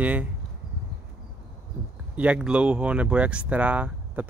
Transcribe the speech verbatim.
Jak dlouho nebo jak stará ta